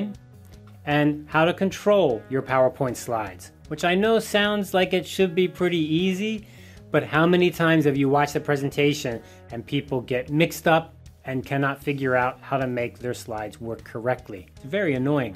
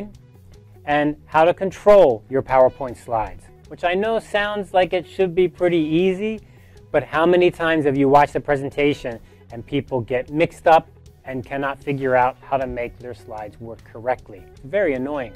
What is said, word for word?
and how to control your PowerPoint slides, which I know sounds like it should be pretty easy, but how many times have you watched a presentation and people get mixed up and cannot figure out how to make their slides work correctly? It's very annoying.